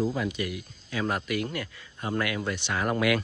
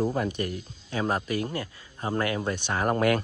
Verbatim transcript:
Chú và anh chị, em là Tiến nè. Hôm nay em về xã Long An